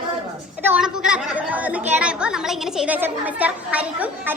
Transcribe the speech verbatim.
ഇത് ഓണപ്പൂക്കൾ ഒന്ന് കേടായപ്പോൾ നമ്മളിങ്ങനെ ചെയ്ത് വെച്ച മിസ്റ്റർ ഹരിക്കും